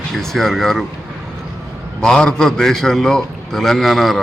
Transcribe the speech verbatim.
కేసీఆర్ గారు భారతదేశంలో తెలంగాణ